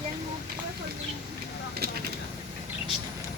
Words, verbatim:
Yan mo po.